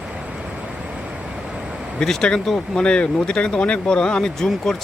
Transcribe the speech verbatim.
ব্রিজটা কিন্তু মানে নদীটা কিন্তু অনেক বড়। হ্যাঁ, আমি জুম করছি।